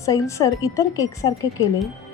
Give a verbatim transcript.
सैलसर इतर केकसारखे केले